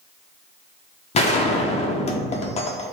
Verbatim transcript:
(no speech)